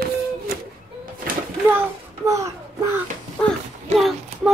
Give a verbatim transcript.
No more, Mom, Mom, no more.